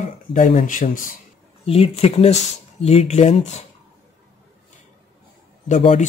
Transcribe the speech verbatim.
dimensions: lead thickness, lead length, the body